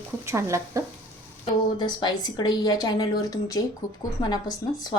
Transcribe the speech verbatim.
खूप छान लागतं. तो द स्पाइसी कढई या चॅनलवर तुमचे खूप खूप मनापासून स्वागत.